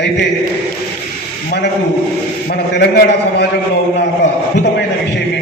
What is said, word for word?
అయితే మనకు మన తెలంగాణ సమాజంలో ఉన్న ఒక అద్భుతమైన విషయం